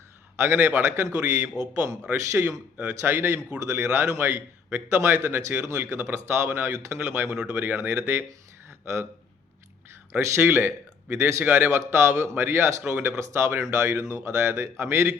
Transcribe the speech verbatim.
അങ്ങനെ വടക്കൻ കൊറിയയും ഒപ്പം റഷ്യയും ചൈനയും കൂടുതൽ ഇറാനുമായി വ്യക്തമായി തന്നെ ചേർന്ന് നിൽക്കുന്ന പ്രസ്താവന യുദ്ധങ്ങളുമായി മുന്നോട്ട് വരികയാണ്. നേരത്തെ റഷ്യയിലെ വിദേശകാര്യ വക്താവ് മരിയ ആസ്ക്രോവിൻ്റെ പ്രസ്താവന ഉണ്ടായിരുന്നു. അതായത് അമേരിക്ക